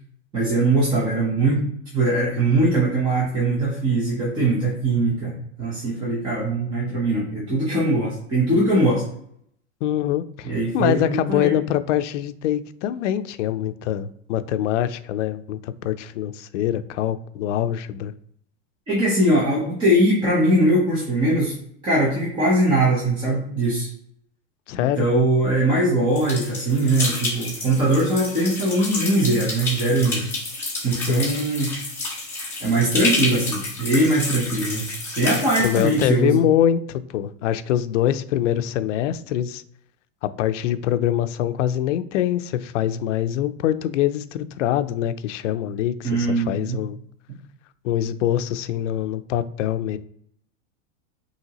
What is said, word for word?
Mas eu não gostava, era muito, tipo, era muita matemática, é muita física, tem muita química. Então, assim, eu falei, cara, não é pra mim não. É tudo que eu não gosto. Tem tudo que eu não gosto. Uhum. E aí foi Mas onde eu acabou indo parei. para a parte de T I que também tinha muita matemática, né? Muita parte financeira, cálculo, álgebra. É que assim, ó, a U T I, pra mim, no meu curso, pelo menos, cara, eu tive quase nada, assim, sabe, disso. Sério? Então, é mais lógica, assim, né? Tipo, computador só tem que aluno de um e zero, né? Zero e um. Então, é mais tranquilo, assim. Bem mais tranquilo. Tem a O parte meu também que você teve usa. muito, pô. Acho que os dois primeiros semestres, a parte de programação quase nem tem. Você faz mais o português estruturado, né? Que chamam ali, que você só faz Hum, um, um esboço assim no, no papel mesmo.